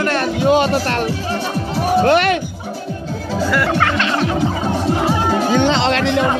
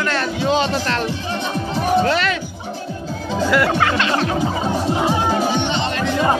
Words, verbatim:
Yo total. Hei. Gila orang ini.